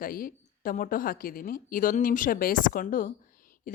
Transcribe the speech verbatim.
ಮೆಣಸಿನ್ಕಾಯಿ ಟೊಮೊಟೊ ಹಾಕಿದ್ದೀನಿ. ಇದೊಂದು ನಿಮಿಷ ಬೇಯಿಸ್ಕೊಂಡು